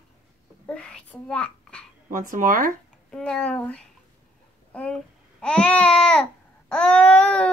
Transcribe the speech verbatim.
That. Want some more? No. Um, oh. Oh.